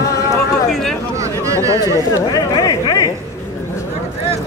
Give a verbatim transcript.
可以可以。